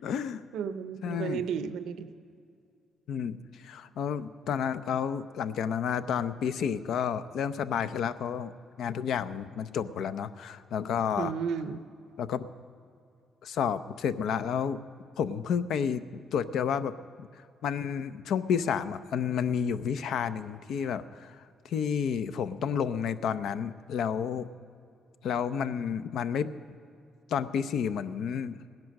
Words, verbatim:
เออใช่คนนี้ดีคนนี้ดีอืมแล้วตอนนั้นแล้วหลังจากนั้นมาตอนปีสี่ก็เริ่มสบายขึ้นแล้วเพราะงานทุกอย่างมันจบหมดแล้วเนาะแล้วก็อืมแล้วก็สอบเสร็จหมดแล้วแล้วผมเพิ่งไปตรวจเจอว่าแบบมันช่วงปีสามอ่ะมันมันมีอยู่วิชาหนึ่งที่แบบที่ผมต้องลงในตอนนั้นแล้วแล้วมันมันไม่ตอนปีสี่เหมือน